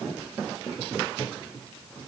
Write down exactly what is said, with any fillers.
(no speech)